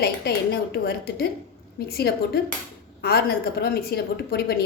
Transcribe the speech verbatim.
லைட்டாக எண்ணெய் விட்டு வறுத்துட்டு மிக்சியில் போட்டு ஆறுனதுக்கப்புறமா மிக்சியில் போட்டு பொடி பண்ணி